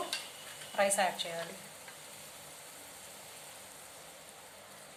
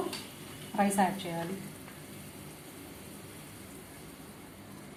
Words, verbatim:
Rice add చేయాలి.